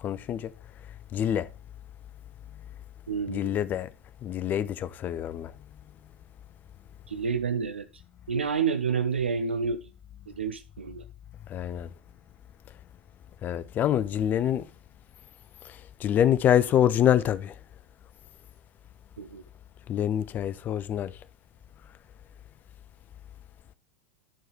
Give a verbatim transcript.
konuşunca. Cille. Hmm. Cille de, Cille'yi de çok seviyorum ben. Cille'yi ben de evet. Yine aynı dönemde yayınlanıyordu. İzlemiştim onu da. Aynen. Evet. Yalnız Cille'nin Cille'nin hikayesi orijinal tabii. Cille'nin hikayesi orijinal.